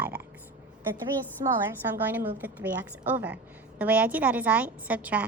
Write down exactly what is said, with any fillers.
five x. The three is smaller, so I'm going to move the three x over. The way I do that is I subtract